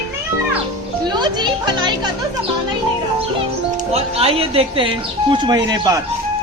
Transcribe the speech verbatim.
लो जी, भलाई का तो जमाना ही नहीं रहा। और आइए देखते हैं कुछ महीने बाद